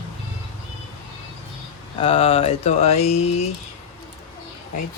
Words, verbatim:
Uh, ito ay ay